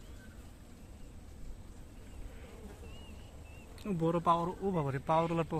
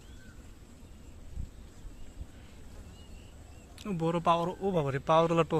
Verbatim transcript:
বড় পাওয়ার ও বাবা রে পাওয়ারওয়ালা